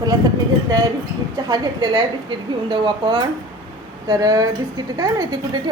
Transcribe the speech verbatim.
चला तर मी घेतलं आहे बिस्किट, चहा घेतलेला आहे. बिस्किट घेऊन जाऊ आपण. तर बिस्किट काय माहिती कुठे ठेव